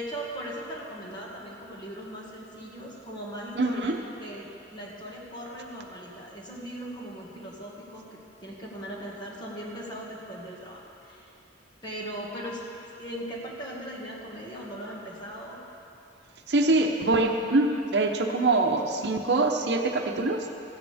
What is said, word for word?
De hecho, por eso te recomendaba también como libros más sencillos, como más ligeros, uh-huh. porque la historia corre normalita. Esos libros como muy filosóficos que tienes que poner a pensar son bien pesados después del trabajo. Pero, pero ¿en qué parte vas de la Divina Comedia o no lo has empezado? Sí, sí, voy, he hecho como cinco, siete capítulos